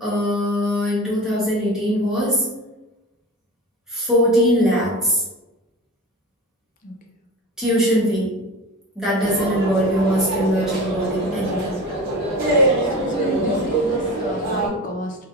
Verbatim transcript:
uh, in two thousand eighteen was fourteen lakhs Okay. tuition fee. That doesn't involve your muscular involving anything. So this is uh, high cost